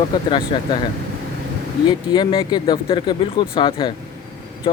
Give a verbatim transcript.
वक्त रश रहता है। ये टी एम ए के दफ्तर के बिल्कुल साथ है।